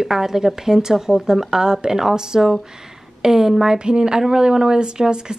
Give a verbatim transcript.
add like a pin to hold them up. And also, in my opinion, I don't really want to wear this dress because